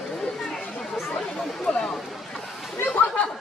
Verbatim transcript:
过来啊！